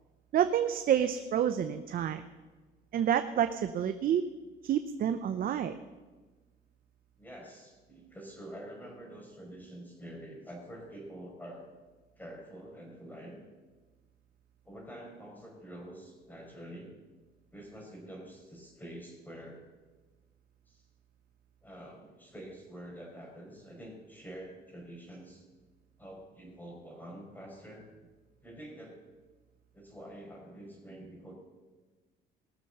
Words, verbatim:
Nothing stays frozen in time, and that flexibility keeps them alive. Yes, that's true. I remember those traditions clearly. At first, people are careful and polite. Over time, comfort grows naturally. Christmas becomes the space where um, space where that happens. I think shared traditions help people bond faster. Do you think that that's why holidays bring people